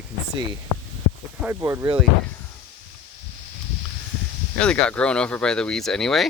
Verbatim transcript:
You can see the cardboard really really got grown over by the weeds anyway.